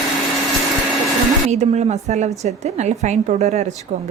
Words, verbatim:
அப்புறமா மீதமுள்ள மசாலாவை சேர்த்து நல்லா ஃபைன் பவுடராக அரைச்சிக்கோங்க.